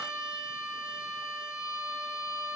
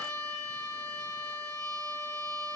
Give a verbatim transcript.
(no speech)